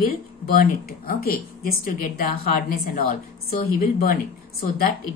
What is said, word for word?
will burn it. Okay, just to get the hardness and all. So he will burn it so that it